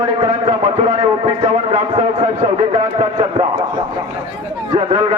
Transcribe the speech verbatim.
मथुरा आणि ओपी चव्हाण ग्रामसेवक साहेब शेवगेकरांचा चंद्रा जनरल